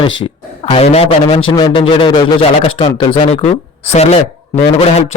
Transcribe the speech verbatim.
మనిషి అయినా పని మనిషిని మెయింటైన్ చేయడం ఈ రోజులో చాలా కష్టం తెలుసా నీకు. సర్లే నేను కూడా హెల్ప్